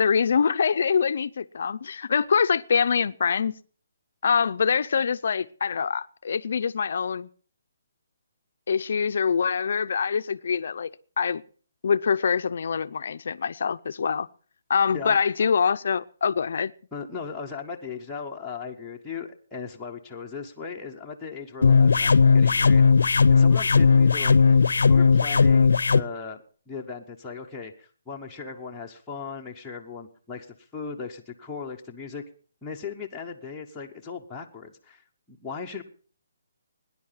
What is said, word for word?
the reason why they would need to come. I mean, of course, like family and friends, um, but they're still just like, I don't know, it could be just my own issues or whatever, but I just agree that like I would prefer something a little bit more intimate myself as well. Um, yeah. But I do also, oh, go ahead. Uh, no, I was, I'm at the age now, uh, I agree with you, and this is why we chose this way, is I'm at the age where a lot of times I'm getting married, and someone said to me, they're like, we were planning the, the event, it's like, okay, we want to make sure everyone has fun, make sure everyone likes the food, likes the decor, likes the music, and they say to me at the end of the day, it's like, it's all backwards. Why should